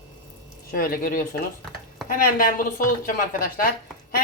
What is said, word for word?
Şöyle görüyorsunuz. Hemen ben bunu soğutacağım arkadaşlar.